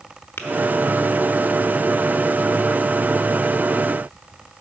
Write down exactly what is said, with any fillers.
(no speech)